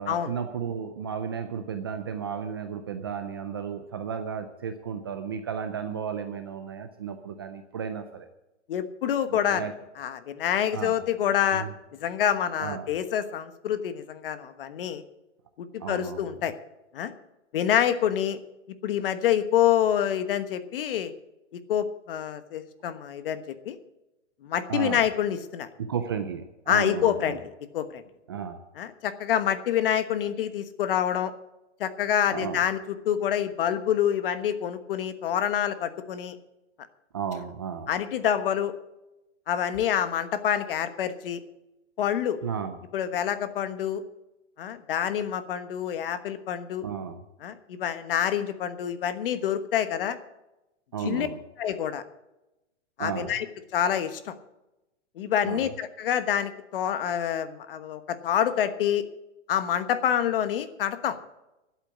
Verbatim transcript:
ఆహ్, అవును. చిన్నప్పుడు మా వినాయకుడు పెద్ద అంటే మా వినాయకుడు పెద్ద అని అందరూ సరదాగా చేసుకుంటారు. మీకలాంటి అనుభవాలేమైనా ఉన్నాయా? చిన్నప్పుడు గానీ, ఇప్పుడైనా సరే? ఎప్పుడూ కూడా వినాయక్ ఆ వినాయక ఆ! చవితి కూడా హ్మ్. నిజంగా మన ఆ! దేశ సంస్కృతి నిజంగాను అవన్నీ ఉట్టిపరుస్తూ అవునవును. ఉంటాయి. ఆ! వినాయకుడిని ఇప్పుడు ఈ మధ్య ఇకో ఇదని చెప్పి ఇకో ఆహ్, సిస్టమ్ ఇదని చెప్పి మట్టి ఆ! వినాయకుడిని ఇస్తున్నారు. ఇకో ఫ్రెండ్లీ. ఆ! ఇకో అవునవునవును. ఫ్రెండ్లీ, ఇకో ఫ్రెండ్లీ. ఆ! ఆ! చక్కగా మట్టి వినాయకుడిని ఇంటికి తీసుకురావడం, చక్కగా అది ఆ! దాని చుట్టూ కూడా ఈ బల్బులు ఇవన్నీ కొనుక్కొని, తోరణాలు కట్టుకొని, అ అవును. ఆ! అరటి దవ్వలు అవన్నీ ఆ మంటపానికి ఏర్పరిచి, పళ్ళు ఆ! ఇప్పుడు వెలగపండు, ఆ! దానిమ్మ పండు, యాపిల్ పండు, ఆ! ఆ! ఇవ నారింజ పండు ఇవన్నీ దొరుకుతాయి కదా! అవునవును. జిల్లేడుకాయ కూడా ఆ ఆ! వినాయకుడికి చాలా ఇష్టం. ఆ! ఇవన్నీ చక్కగా దానికి తో ఆహ్, ఒక తాడు కట్టి, ఆ మంటపంలోని కడతాం.